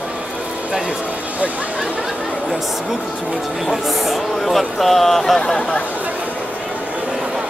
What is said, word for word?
大丈夫ですか？はい。いや、すごく気持ちいいです。よかった。